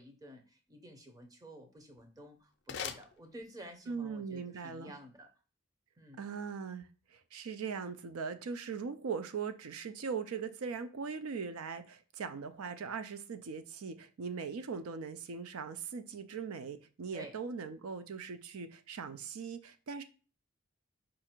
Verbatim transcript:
一顿一定喜欢秋，我不喜欢冬，不是的，我对自然喜欢，我嗯，觉得是一明白了。样的。嗯。啊，是这样子的，就是如果说只是就这个自然规律来讲的话，这二十四节气你每一种都能欣赏，四季之美你也对。都能够就是去赏析。但是